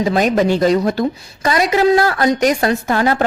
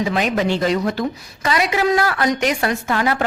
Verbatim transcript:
બની ગયું હતું. કાર્યક્રમના અંતે સંસ્થાના